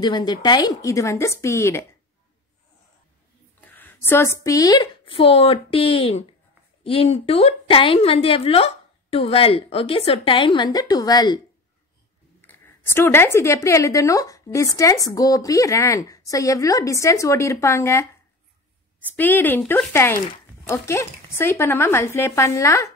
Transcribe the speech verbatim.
இது வந்து டைம், இது வந்து speed. So speed fourteen into time வந்து எவ்வளோ twelve. Okay, so time வந்து twelve. Students, இது எப்படி எழுதணும்? Distance Gopi ran. So எவ்வளோ distance ஓடி இருப்பாங்க? Speed into time. Okay, so இப்போ நம்ம multiply பண்ணலாம்.